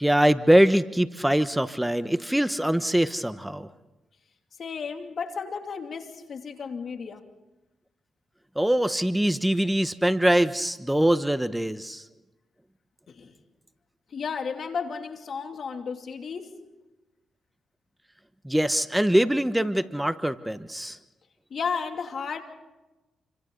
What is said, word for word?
Yeah, I barely keep files offline. It feels unsafe somehow. Same, but sometimes I miss physical media. Oh, C Ds, D V Ds, pen drives, those were the days. Yeah, remember burning songs onto C Ds? Yes, and labeling them with marker pens. Yeah, and the hard